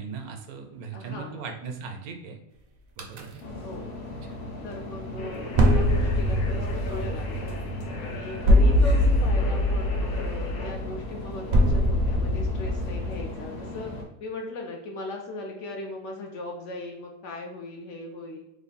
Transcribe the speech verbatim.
आहे ना, असं अ, घरच्यांना तर हां. वाटणं साहजिक आहे. बरोबर आहे. हो. अच्छा. तर मग अ, ह्या गोष्टीला थोडंसं समय लागला आणि घरीतच व्हायला पण अ, त्या गोष्टी महत्त्वाच्या होत्या. म्हणजे स्ट्रेस नाही घ्यायचा. जसं मी म्हटलं ना, की मला असं झालं, की अरे मग माझा जॉब जाईल, मग काय होईल, हे होईल.